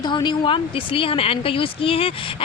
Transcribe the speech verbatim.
धौनी हुआ, इसलिए हम एन का यूज़ किए हैं।